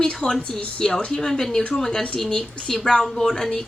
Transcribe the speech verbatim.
มีโทนสีเขียวที่มันเป็นนิวทรัลเหมือนกันสีนี้สีบราวน์โบนอันนี้